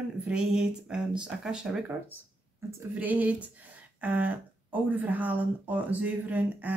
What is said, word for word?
Vrijheid, uh, dus Akasha Records. Het vrijheid, uh, oude verhalen uh, zuiveren